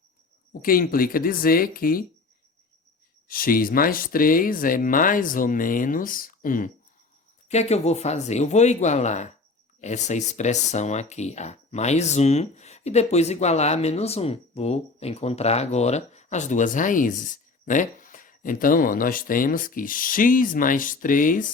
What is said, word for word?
O que implica dizer que x mais três é mais ou menos um. O que é que eu vou fazer? Eu vou igualar essa expressão aqui a mais um e depois igualar a menos um. Vou encontrar agora as duas raízes, né? Então, ó, nós temos que x mais três